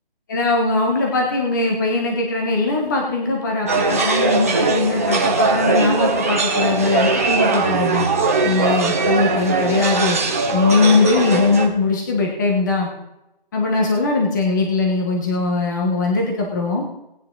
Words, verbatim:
ஏன்னா அவங்க அவங்கள பார்த்து இவங்க என் பையன் என்ன கேட்குறாங்க, "எல்லாரும் பார்க்குறீங்க பாரு, அப்ப பார்க்குறாங்க, நீ மட்டும் என்ன கரெக்ட்டா பார்க்குற, நான் மட்டும் பார்க்கக்கூடாதா? அப்படிங்கிறாங்க. "இல்ல இதுக்கெல்லாம் டைம் கிடையாது. இனி வந்து நீ ஹோம் ஒர்க் முடிச்சுட்டு பெட் டைம் தான்." அப்ப நான் சொல்ல ஆரம்பிச்சேன் எங்க வீட்ல, "நீங்க கொஞ்சம் அவங்க வந்ததுக்கப்புறம்"